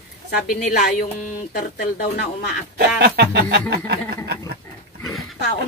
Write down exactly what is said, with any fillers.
Sabi nila yung turtle daw na umaakyat. Taon